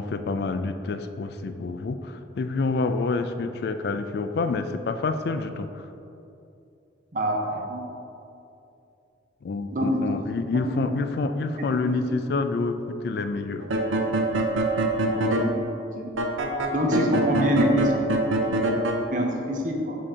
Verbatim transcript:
fait pas mal de tests aussi pour vous. Et puis on va voir est-ce que tu es qualifié ou pas, mais c'est pas facile du tout. Ah. On, on, on, ils, font, ils, font, ils font le nécessaire de recruter les meilleurs. Donc c'est pour combien de